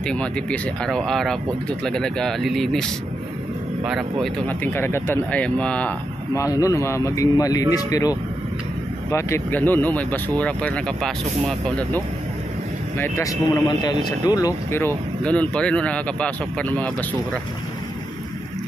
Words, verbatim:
ating mga D P S araw-araw po dito talaga lilinis para po itong ating karagatan ay ma, ma, ano, ma maging malinis. Pero bakit ganun, no? May basura pa rin nakapasok mga kaunad, no? May trash mo naman tayo sa dulo pero ganun pa rin, no? Nakakapasok pa ng mga basura.